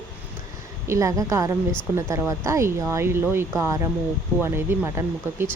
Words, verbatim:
ఇలాగ కారం వేసుకున్న తర్వాత ఈ ఆయిల్లో ఈ కారం ఉప్పు అనేది మటన్ ముక్కకి